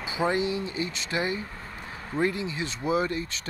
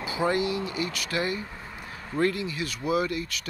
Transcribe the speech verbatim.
praying each day, reading His Word each day.